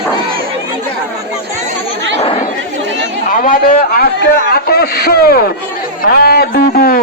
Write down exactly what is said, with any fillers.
আমাদের আজকে আকর্ষণ হ্যাঁ দুদু